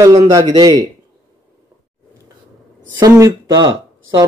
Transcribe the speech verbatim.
ಒಂದಾಗಿದೆ. ಸಂಯುಕ್ತ